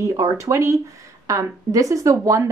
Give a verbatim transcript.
R twenty. Um, this is the one